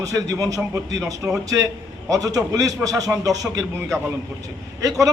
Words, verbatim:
মানুষের জীবন সম্পত্তি নষ্ট হচ্ছে, অথচ পুলিশ প্রশাসন দর্শকের ভূমিকা পালন করছে। এই কথা